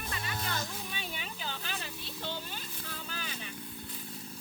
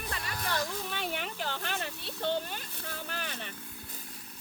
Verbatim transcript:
มันเอาจอกลูกไม้ยังจอกห้าน่ะสีชมเข้ามาน่ะ